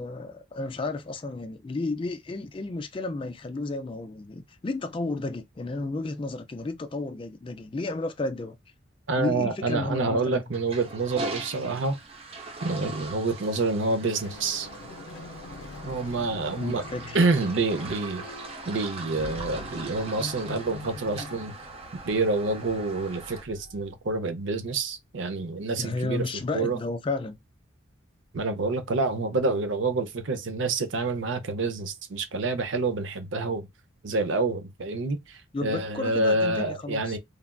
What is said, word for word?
انا مش عارف اصلا يعني ليه ليه ايه إيه المشكله لما يخلوه زي ما هو ليه, ليه التطور ده جه يعني انا من وجهه نظرك كده ليه التطور ده ده جه ليه يعملوها في ثلاث دول ليه ايه انا الفكره ان انا هم انا يعملوها في هقول ثلاث لك دول من وجهة نظري ايه بصراحة. من وجهة نظري ان هو بيزنس. هما هما فكر بي بي بي بي هما اصلا قبل فترة اصلا بيروجوا لفكرة ان الكورة بقت بيزنس، يعني الناس يعني هي الكبيرة في مش بقت ده الكورة. هو فعلا ما انا بقول لك لا، هم بدأوا يروجوا لفكرة الناس تتعامل معاها كبزنس مش كلعبة حلوة بنحبها و- زي الأول، فاهمني؟ يبقى الكوره كده هتنتهي آه خلاص يعني